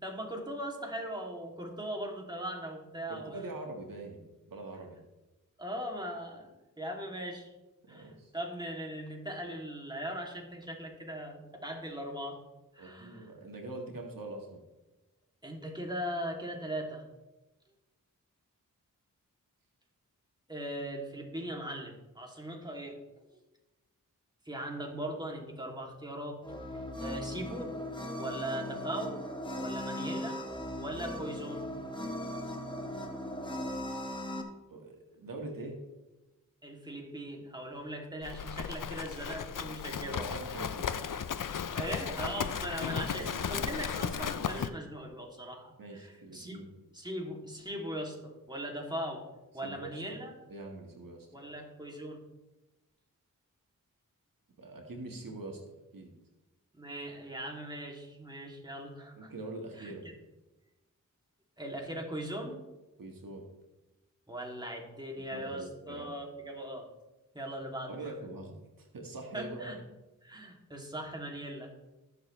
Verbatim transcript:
طب ما قرطبة يا اسطى حلوة، وقرطبة برضه تبعنا وبتاع. قرطبة دي عربي باين، بلد عربي. اه ما يا عم ماشي. ماشي. طب ن- ن- ننتقل للعيار عشان انت شكلك كده هتعدي الأربعة. اديني بقى. انت كده قلت كام سؤال اصلا؟ انت كده كده ثلاثة. الفلبين يا معلم عاصمتها ايه؟ في عندك برضه هنديك أربع اختيارات. آه سيبو، ولا دافاو، ولا مانيلا، ولا كويزون. دولة ايه؟ الفلبين هقولهم لك تاني عشان شكلك كده الزنقة مش هتجيبها. الفلبين. ايه؟ اه ما انا ما أنا عشان قلت لك اصلا انا لازم ازنقك بقى بصراحة. ماشي سي... فلبين. سيبو سيبو يا اسطى، ولا دافاو، ولا سيبوا يا اسطى، مانيلا، ليه يا عم سيبوا يا اسطى؟ ولا كويزون. اكيد مش سيبوا يا اسطى اكيد. ما يا عم ماشي ماشي يلا. ممكن اقول الاخيرة. الأخيرة كويزون. كويسون. ولع الدنيا يا حبيبي اسطى. جامد. إجابة غلط. يلا اللي بعده. اجابة غلط. الصح ايه بقى؟ الصح مانيلا.